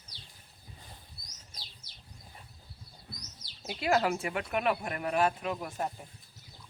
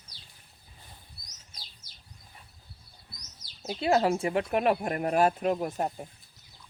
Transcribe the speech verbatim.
એ કેવા સમજે બટકો ન ભરે, મારો હાથ રોગો સાપે.